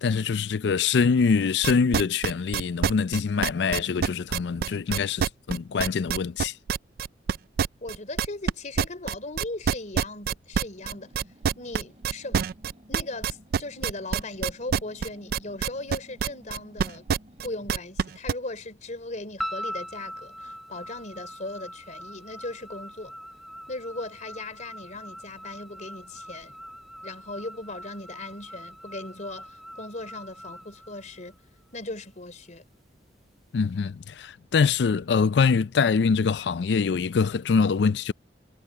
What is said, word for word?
但是就是这个生育生育的权利能不能进行买卖，这个就是他们就应该是很关键的问题。我觉得这是其实跟劳动力是一样是一样的，你是那个就是你的老板有时候剥削你，有时候又是正当的雇佣关系，他如果是支付给你合理的价格，保障你的所有的权益，那就是工作。那如果他压榨你，让你加班又不给你钱，然后又不保障你的安全，不给你做工作上的防护措施，那就是剥削。嗯哼，但是呃，关于代孕这个行业有一个很重要的问题，就